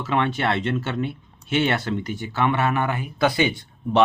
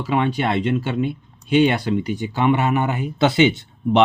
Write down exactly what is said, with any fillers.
उपक्रमांचे आयोजन करणे हे या समितीचे काम राहणार आहे. तसेच